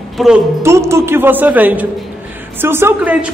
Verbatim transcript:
produto que você vende. Se o seu cliente